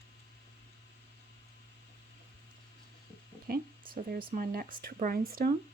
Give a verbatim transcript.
Okay, so there's my next rhinestone.